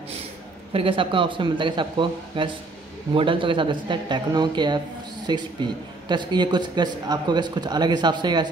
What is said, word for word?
फिर गैस आपका ऑप्शन मिलता है गैस आपको गैस मॉडल, तो गैस आप देख सकते हैं टेक्नो के एफ सिक्स पी। तो ये कुछ गैस आपको गैस कुछ अलग हिसाब से गैस